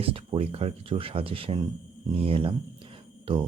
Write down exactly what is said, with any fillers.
Test পরীক্ষার কিছু suggestion নিয়ে এলাম। তো